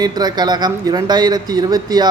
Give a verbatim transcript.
முன்னேற்ற கழகம் இரண்டாயிரத்தி இருபத்தி